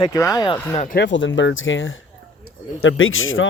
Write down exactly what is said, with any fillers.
Take your eye out if you're not careful, them birds can. They're big, strong.